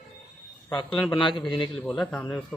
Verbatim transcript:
आकलन बना के भेजने के लिए बोला था हमने उसको।